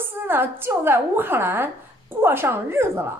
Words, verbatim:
斯呢就在乌克兰过上日子了。